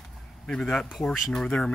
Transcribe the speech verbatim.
maybe that portion over there